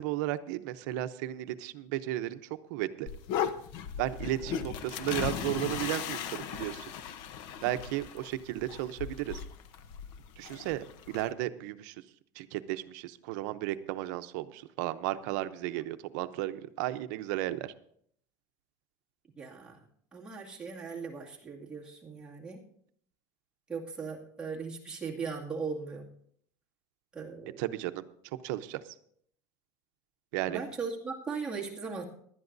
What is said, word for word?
olarak değil, mesela senin iletişim becerilerin çok kuvvetli. Ben iletişim noktasında biraz zorlanabilen bir insanım biliyorsun. Belki o şekilde çalışabiliriz. Düşünsene, ileride büyümüşüz, şirketleşmişiz, kocaman bir reklam ajansı olmuşuz falan. Markalar bize geliyor, toplantılara giriyor. Ay yine güzel hayaller. Ya ama her şey hayalle başlıyor biliyorsun yani. Yoksa öyle hiçbir şey bir anda olmuyor. Ee, E tabii canım, çok çalışacağız. Yani Ben çalışmaktan yana hiçbir zaman